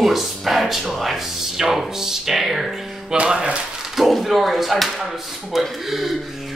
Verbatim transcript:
Ooh, a spatula. I'm so scared. Well, I have golden Oreos. I, I swear.